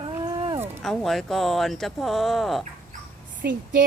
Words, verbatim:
เอาหวยก่อนเจ้าพ่อสี่เจ็ด